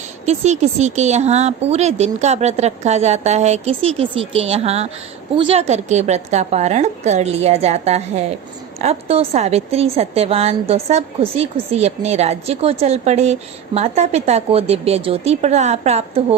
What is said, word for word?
किसी किसी के यहाँ पूरे दिन का व्रत रखा जाता है, किसी किसी के यहाँ पूजा करके व्रत का पारण कर लिया जाता है। अब तो सावित्री सत्यवान दो सब खुशी खुशी अपने राज्य को चल पड़े। माता पिता को दिव्य ज्योति प्राप्त हो